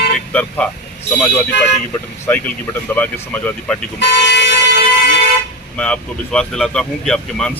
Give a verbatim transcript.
एक तरफा समाजवादी पार्टी की बटन साइकिल की बटन दबा के समाजवादी पार्टी को मैं आपको विश्वास दिलाता हूं कि आपके मान